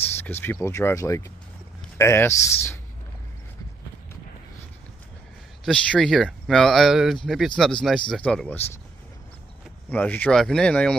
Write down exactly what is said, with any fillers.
because people drive like ass. This tree here. Now, uh, maybe it's not as nice as I thought it was. When I was driving in, I almost